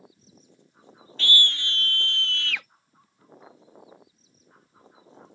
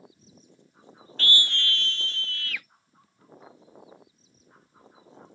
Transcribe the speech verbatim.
(no speech)